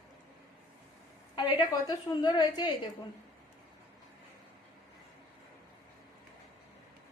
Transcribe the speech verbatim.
আর এটা কত সুন্দর হয়েছে এই দেখুন।